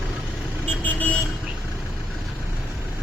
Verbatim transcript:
(no speech)